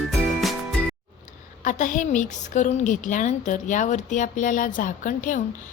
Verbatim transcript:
आता हे मिक्स करून घेतल्यानंतर यावरती आपल्याला झाकण ठेवून